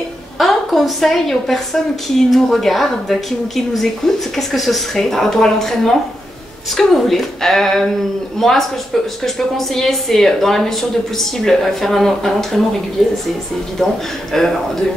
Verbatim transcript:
Un conseil aux personnes qui nous regardent, qui, qui nous écoutent, qu'est-ce que ce serait? Par rapport à l'entraînement? Ce que vous voulez. Euh, moi, ce que, je peux, ce que je peux conseiller, c'est dans la mesure de possible faire un, un entraînement régulier, c'est évident. Euh, de